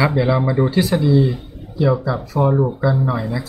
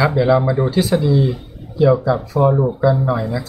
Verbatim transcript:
ครับเดี๋ยวเรามาดูทฤษฎีเกี่ยวกับ for loop กันหน่อยนะ